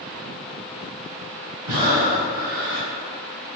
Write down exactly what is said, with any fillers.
(no speech)